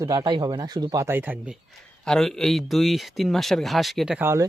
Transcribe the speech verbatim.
ডাটাই হবে না, শুধু পাতাই থাকবে। আর ওই দুই তিন মাসের ঘাস কেটে খাওয়ালে